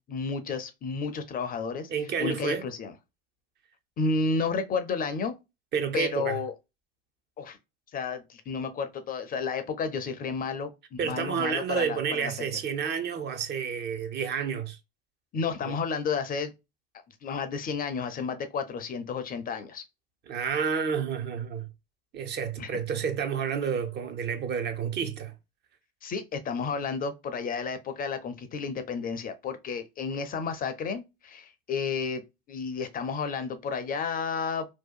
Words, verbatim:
muchas, muchos trabajadores, ¿En qué año única y fue? exclusivamente. No recuerdo el año, ¿Pero qué época? pero, uf, o sea, no me acuerdo todo, o sea, la época yo soy re malo, Pero malo, estamos malo hablando para de la, para ponerle las hace fechas. cien años o hace diez años. No, estamos Eh, hablando de hace más de cien años, hace más de cuatrocientos ochenta años. Ah, o sea, pero entonces estamos hablando de, de la época de la conquista. Sí, estamos hablando por allá de la época de la conquista y la independencia, porque en esa masacre, eh, y estamos hablando por allá